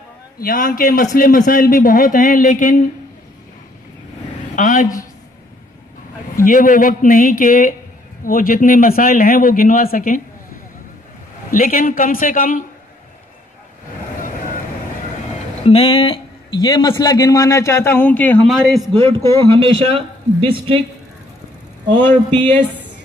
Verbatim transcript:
यहाँ के मसले मसाइल भी बहुत हैं, लेकिन आज ये वो वक्त नहीं कि वो जितने मसाइल हैं वो गिनवा सकें, लेकिन कम से कम मैं ये मसला गिनवाना चाहता हूँ कि हमारे इस बोर्ड को हमेशा डिस्ट्रिक्ट और पीएस